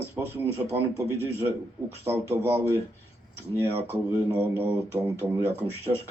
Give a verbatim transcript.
sposób muszę panu powiedzieć, że ukształtowały niejako no, no, tą, tą jakąś ścieżkę